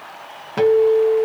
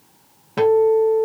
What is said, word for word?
(no speech)